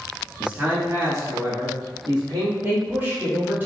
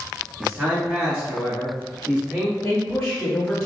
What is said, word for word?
As time passed, however, these pain